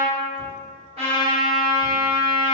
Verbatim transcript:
(no speech)